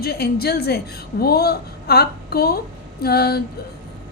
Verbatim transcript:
जो एंजल्स हैं वो आपको